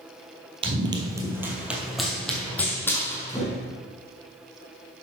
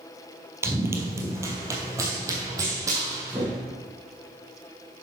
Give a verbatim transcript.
(no speech)